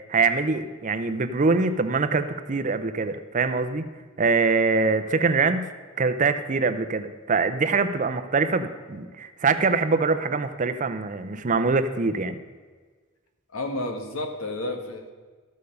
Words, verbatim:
هيعمل لي يعني بيبروني. طب ما انا اكلته كتير قبل كده، فاهم قصدي؟ تشيكن رانش كلتها كتير قبل كده، فدي حاجه بتبقى مختلفه. بت... ساعات كده بحب اجرب حاجه مختلفه م- مش معموله كتير يعني. اه ما بالظبط ده